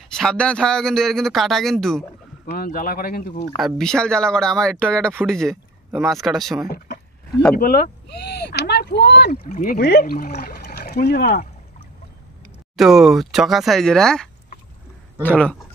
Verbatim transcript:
সাবধানে থাকা কিন্তু, এর কিন্তু কাটা কিন্তু জ্বালা করে কিন্তু খুব, আর বিশাল জ্বালা করে। আমার একটু আগে একটা ফুটেছে মাছ কাটার সময়। বলো আমার ফোন তো চকা সাইজের। হ্যাঁ চলো।